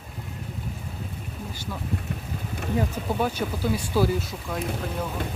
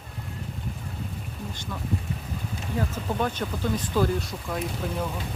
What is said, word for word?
Звісно, я це побачу, а потім історію шукаю про нього.